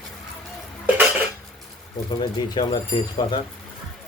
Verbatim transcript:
প্রথমে দিয়েছি আমরা তেজপাতা,